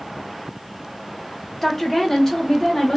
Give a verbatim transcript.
Doctor Gannon told me then I must